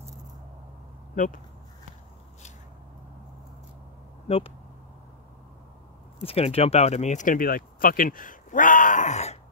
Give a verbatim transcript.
Nope. Nope. It's gonna jump out at me. It's gonna be like fucking rah!